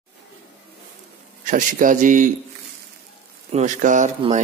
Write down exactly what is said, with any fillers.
सत श्री अकाल जी, नमस्कार। मैं